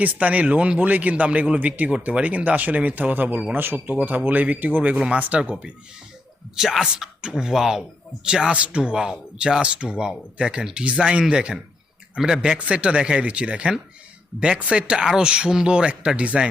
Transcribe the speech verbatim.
Pakistani loan বলেই কিন্তু আমরা এগুলো বিক্রি করতে পারি, কিন্তু আসলে মিথ্যা কথা বলবো না, সত্য কথা বলেই বিক্রি করবো। এগুলো master copy. Just wow, just wow, just wow. দেখেন ডিজাইন দেখেন, আমি এটা ব্যাক সাইডটা দেখাই দিচ্ছি। দেখেন ব্যাক সাইডটা আরও সুন্দর একটা ডিজাইন।